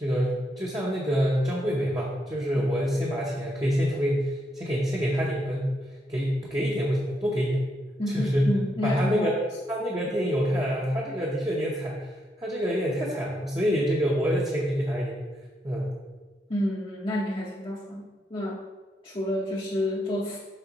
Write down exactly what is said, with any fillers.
这个就像那个张桂梅嘛，就是我先把钱可以先给先给先给她点，呃，给给一点不行，多给一点，就是嗯，把她那个她那个电影我看了，她这个的确有点惨，她这个有点太惨了，所以这个我的钱可以给她一点，嗯。嗯，那你还挺大方。那除了就是作词